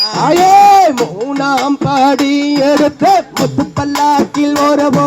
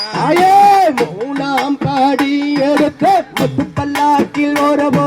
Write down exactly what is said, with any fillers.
மூணாம் பாடி எடுத்த முத்துப்பல்லாக்கில் ஒரு